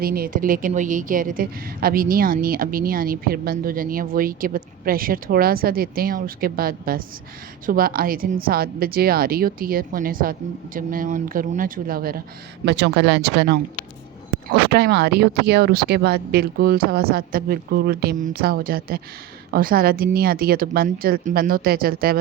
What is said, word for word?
ही नहीं थे, लेकिन वो यही कह रहे थे अभी नहीं आनी अभी नहीं आनी, फिर बंद हो जानी है। वही कि प्रेशर थोड़ा सा देते हैं और उसके बाद बस सुबह आई थिंक सात बजे आ रही होती है, पौने सात जब मैं ऑन करूँ ना चूल्हा वगैरह बच्चों का लंच बनाऊँ उस टाइम आ रही होती है, और उसके बाद बिल्कुल सवा सात तक बिल्कुल डिम सा हो जाता है और सारा दिन नहीं आती है तो बंद चल बंद होता है चलता है।